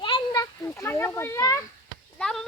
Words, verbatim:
Yan ba? Ano ko lang?